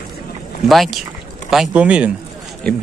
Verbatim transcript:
Bank. Bank bo'lmaydimi?